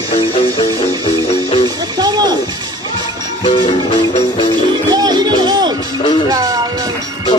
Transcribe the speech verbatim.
Estamos.